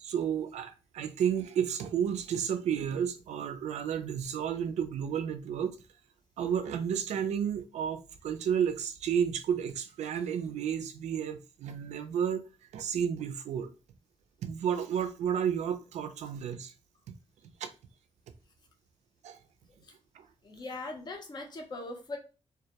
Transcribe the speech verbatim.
So I, I think if schools disappears or rather dissolve into global networks, our understanding of cultural exchange could expand in ways we have never seen before. What what what are your thoughts on this? Yeah, that's much a perfect